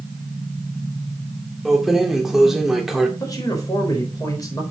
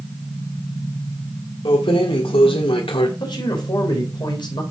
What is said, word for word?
Opening and closing my card. Such uniformity points not